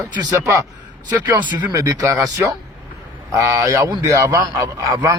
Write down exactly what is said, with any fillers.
Tu sais pas, ceux qui ont suivi mes déclarations à Yaoundé avant, avant